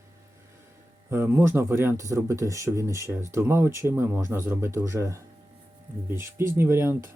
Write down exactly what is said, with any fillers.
Можна варіант зробити, що він ще з двома очима, можна зробити вже більш пізній варіант,